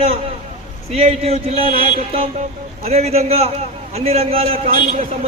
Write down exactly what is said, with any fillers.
CITU జిల్లా నాయకత్వం అదేవిధంగా అన్ని రంగాల కార్మికుల